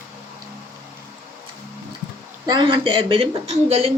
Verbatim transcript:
Dahil man ti Evelyn, ba't ang galing